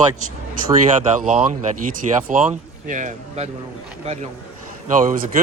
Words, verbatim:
Like Tree had that long, that E T F long. Yeah, bad long, bad long. No, it was a good